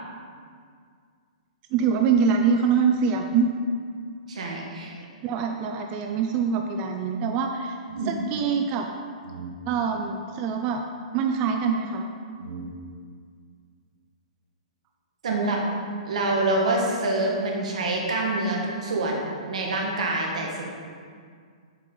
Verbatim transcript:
ถือว่าเป็นกีฬาที่ค่อนข้างเสี่ยง ใช่ เราอาจ เราอาจจะยังไม่สู้กับกีฬานี้ แต่ว่าสกีกับ เอ่อ เซิร์ฟอะ มันคล้ายกันไหมคะ? สำหรับเรา เราว่าเซิร์ฟมันใช้กล้ามเนื้อทุกส่วนในร่างกาย แต่ ส